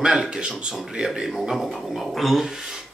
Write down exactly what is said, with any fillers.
Melker som, som drev det i många, många, många år. Mm.